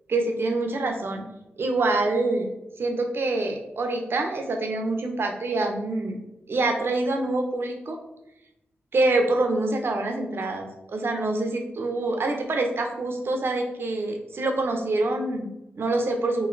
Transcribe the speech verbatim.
Que sí tienes mucha razón. Igual siento que ahorita está teniendo mucho impacto y han y ha traído a nuevo público que por lo mismo se acabaron las entradas. O sea, no sé si tú a ti te parezca justo, o sea, de que si lo conocieron, no lo sé, por su